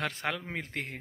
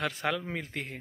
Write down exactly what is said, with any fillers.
हर साल मिलती है।